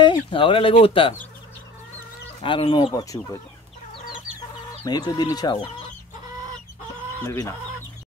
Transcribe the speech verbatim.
Ahora le gusta. I don't know about you, but maybe the chavo. Maybe not.